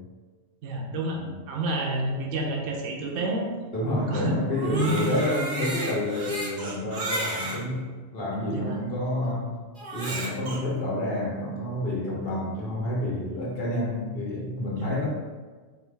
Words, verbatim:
Yeah, đúng rồi, ổng là biệt danh là ca sĩ tử tế á. Đúng rồi, đúng rồi, cái chữ tử tế đó đúng cái từ làm cho ổng làm gì nó Yeah. cũng có, ý là nó có mục đích rõ ràng, nó có vì cộng đồng chứ không phải vì lợi ích cá nhân, kiểu vậy mình thấy đó.